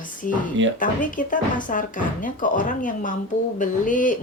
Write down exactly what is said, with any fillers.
sih, yeah. Tapi kita pasarkannya ke orang yang mampu beli.